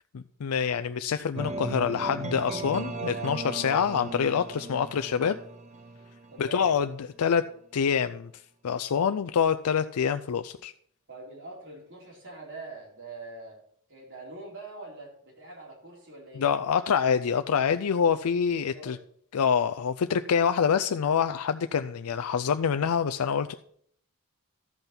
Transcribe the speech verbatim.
م يعني بتسافر من القاهرة لحد أسوان اتناشر ساعة عن طريق القطر اسمه قطر الشباب. بتقعد تلات أيام في أسوان وبتقعد تلات أيام في الأقصر. طيب القطر ال اتناشر ساعة ده ده ايه ده، نوم بقى ولا بتقعد على كرسي ولا ده ايه؟ قطر عادي، قطر عادي. هو في الترك... اه هو في تركية واحدة بس، ان هو حد كان يعني حذرني منها، بس انا قلت